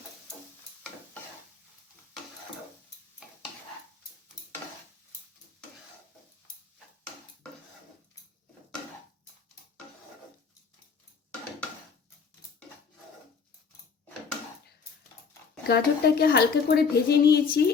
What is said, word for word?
গাজরটাকে হালকা করে ভেজে নিয়েছি।